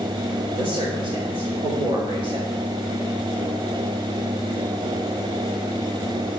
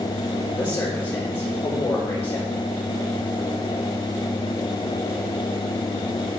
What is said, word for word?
the circumstance of war breaks out.